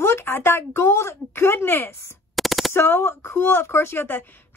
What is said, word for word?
Look at that gold goodness. So cool. Of course, you got the